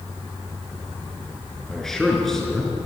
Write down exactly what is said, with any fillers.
I assure you, sir,